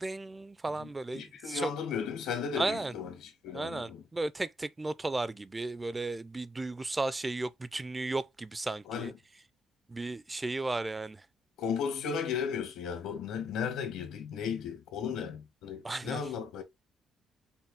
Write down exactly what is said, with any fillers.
ding Hı hı. falan böyle Hiçbir şey çok uyandırmıyor değil mi? Sende de büyük aynen ihtimal hiçbir şey aynen uyandırmıyor. böyle tek tek notalar gibi böyle bir duygusal şey yok, bütünlüğü yok gibi sanki Aynen. bir şeyi var yani. Kompozisyona giremiyorsun yani. Bu ne- nerede girdik? Neydi? Konu ne? Hani ne Aynen. anlatmak?